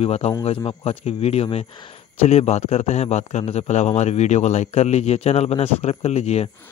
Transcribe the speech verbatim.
भी बताऊंगा इसमें आपको आज की वीडियो में। चलिए बात करते हैं। बात करने से पहले आप हमारी वीडियो को लाइक कर लीजिए, चैनल पर नए सब्सक्राइब कर लीजिए